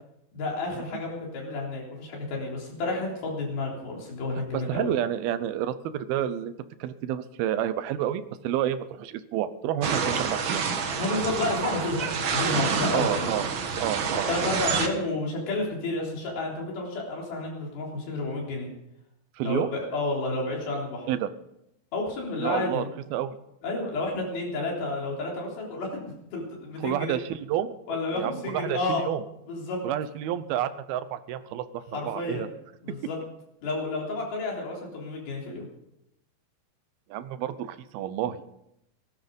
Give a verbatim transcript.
ده اخر حاجه ممكن تعملها هناك، مفيش حاجه تانية، بس انت رايح تفضي دماغك خالص، الجو هناك بس جميل حلو قوي. يعني يعني راس سدر ده اللي انت بتتكلم فيه ده، بس هيبقى حلو قوي، بس اللي هو ايه، ما تروحش اسبوع، تروح مثلا ثلاث اربع ايام. ما بالظبط انا محددش دي اه هتبقى اه اه اه. ثلاث اربع ايام، ومش هتكلف كتير، بس الشقه انت ممكن تاخد شقه مثلا هناك ب ثلاثمية وخمسين اربعمية جنيه. في لو ب... اليوم؟ اه والله لو بعيد شويه عن ايه البحر. ده؟ اقسم بالله يا الله عادي. رخيصه قوي. ايوه لو احنا اتنين تلاته، لو تلاته مثلا كل واحد كل ميتين واحد جنيه هيشيل يوم. ولا يا عم كل مية وخمسين واحد جنيه هيشيل يوم. اه كل واحد بالظبط. هيشيل يوم، ده قعدنا اربع ايام خلصنا احنا اربعه ايه ده؟ حرفيا بالظبط، لو لو تبع قريه هتبقى مثلا ثمانمائة جنيه في اليوم. يا عم برضه رخيصه والله.